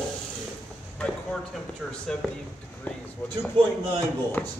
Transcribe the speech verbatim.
My core temperature is seventy degrees. two point nine volts.